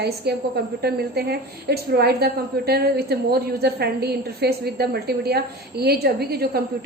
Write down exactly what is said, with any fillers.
iSCAM को computer मिलते हैं। It's provide the computer with more user friendly interface with the multimedia. ये जो अभी के जो कंप्यूटर